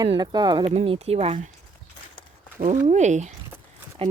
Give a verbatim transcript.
แล้วก็เราไม่มีที่วางโอ้ย